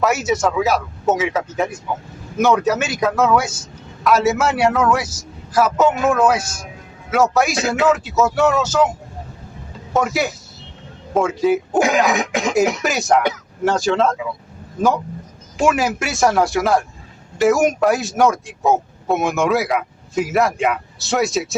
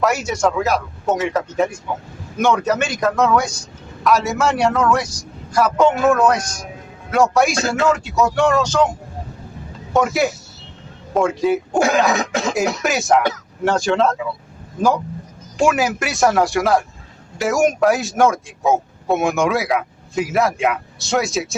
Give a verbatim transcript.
país desarrollado con el capitalismo. Norteamérica no lo es, Alemania no lo es, Japón no lo es, los países nórdicos no lo son. ¿Por qué? Porque una empresa nacional, no, una empresa nacional de un país nórdico como Noruega, Finlandia, Suecia, etcétera,